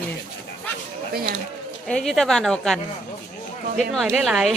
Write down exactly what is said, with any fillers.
เป็นยังเอ้ยยุทธบาลเอากันเล็กหน่อยหลาย